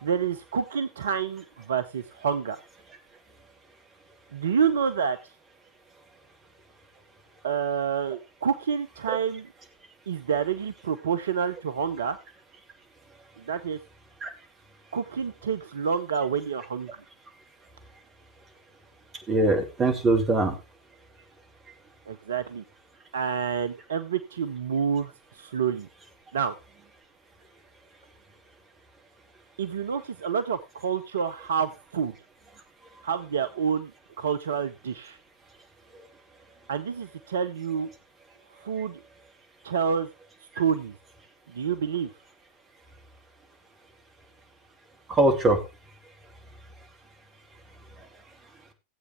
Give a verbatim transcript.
There is cooking time versus hunger. Do you know that uh, cooking time is directly proportional to hunger? That is, cooking takes longer when you're hungry. Yeah, time slows down. Exactly. And everything moves slowly. Now, if you notice, a lot of culture have food, have their own cultural dish. And this is to tell you food tells stories. Do you believe? Culture.